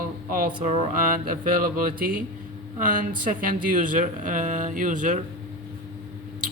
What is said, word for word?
author and availability, and second user uh, user